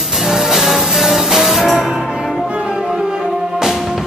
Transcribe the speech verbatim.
(no speech)